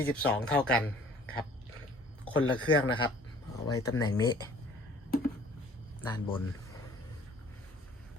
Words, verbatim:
ยี่สิบสองเท่ากันครับคนละเครื่องนะครับเอาไว้ตำแหน่งนี้ด้านบน